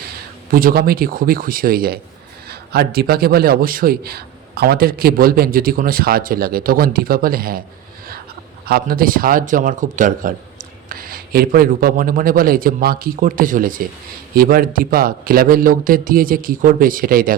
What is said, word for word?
পুজো committee খুবই খুশি হয়ে যায়। আর দীপাকে বলে অবশ্যই আমাদেরকে বলবেন যদি কোনো সাহায্য লাগে। তখন দীপা বলে হ্যাঁ, আপনাদের সাহায্য আমার খুব দরকার। এরপরে রূপা মনে মনে বলে যে মা কি করতে চলেছে, এবার দীপা ক্লাবের লোকদের দিয়ে যে কি করবে সেটাই দেখ।